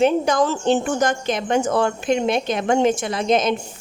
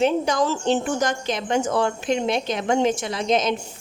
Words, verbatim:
went down into the कैबन्स, और फिर मैं कैबन में चला गया, एंड